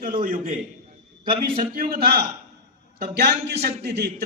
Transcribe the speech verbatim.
चलो युगे, कभी सतयुग था तब ज्ञान की शक्ति थी।